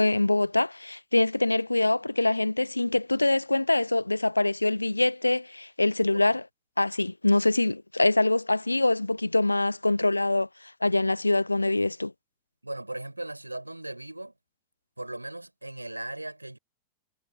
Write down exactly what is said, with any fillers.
en Bogotá, tienes que tener cuidado porque la gente, sin que tú te des cuenta, eso desapareció el billete, el celular, así. No sé si es algo así o es un poquito más controlado allá en la ciudad donde vives tú. Bueno, por ejemplo, en la ciudad donde vivo, por lo menos en el área que